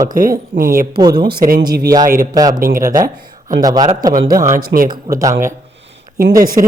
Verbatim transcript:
நமக்கு நீ எப்போதும் சிரஞ்சீவியாக இருப்ப அப்படிங்கிறத அந்த வரத்தை வந்து ஆஞ்சநேயருக்கு கொடுத்தாங்க. இந்த சிறு